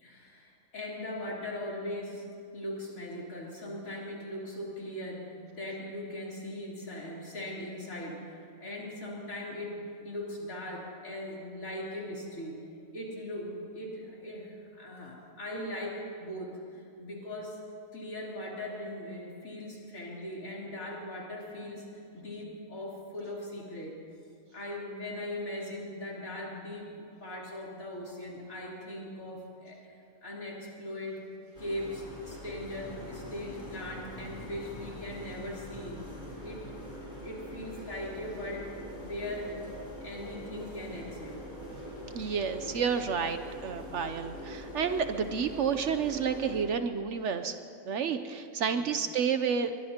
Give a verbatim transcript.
And the water always looks magical. Sometimes it looks so clear that you can see inside, sand inside, and sometimes it looks dark as like a mystery. It look it, it uh, I like both because clear water uh, feels friendly and dark water feels deep of full of secret. I when I imagine the dark deep parts of the ocean, I think of eh, unexplored caves, stranger, strange plant and fish we can never see. It it feels like a world where anything can exist. Yes, you're right, uh, Payal. And the deep ocean is like a hidden universe, right? Scientists stay where